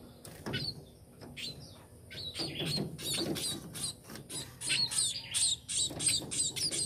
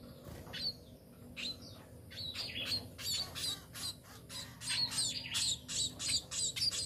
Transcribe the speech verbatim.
(no speech)